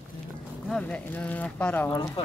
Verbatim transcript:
Vabbè, non ho parole.